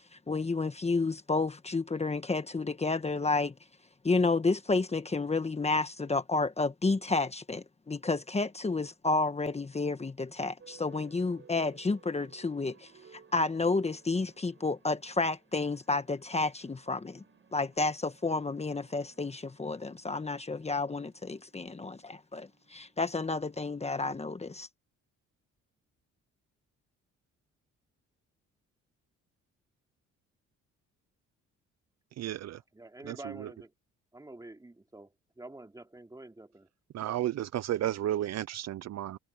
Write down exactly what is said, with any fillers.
when you infuse both Jupiter and Ketu together, like, you know, this placement can really master the art of detachment because Ketu is already very detached. So when you add Jupiter to it, I notice these people attract things by detaching from it. Like that's a form of manifestation for them. So I'm not sure if y'all wanted to expand on that, but that's another thing that I noticed. Yeah, that, Yeah, that's anybody want really. to? I'm over here eating, so if y'all want to jump in, go ahead and jump in. No, I was just gonna say that's really interesting, Jamal.